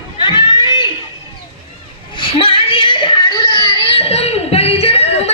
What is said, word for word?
मारिया झाड़ू लगा रहे हैं तुम बगीचे में